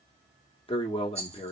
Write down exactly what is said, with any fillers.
Very well then, Perry.